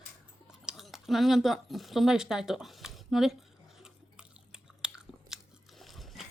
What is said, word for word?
ನನಗಂತೂ ತುಂಬ ಇಷ್ಟ ಆಯಿತು ನೋಡಿ.